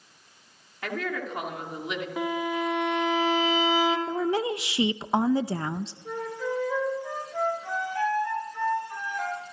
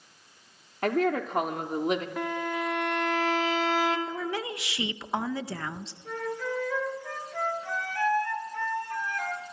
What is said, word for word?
I reared a column of the living. There were many sheep on the downs.